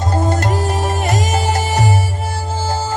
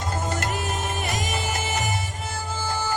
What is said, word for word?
(no speech)